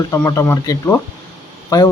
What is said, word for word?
టమాటా మార్కెట్లో ఫైవ్